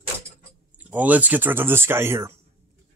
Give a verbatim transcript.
Well, let's get rid of this guy here.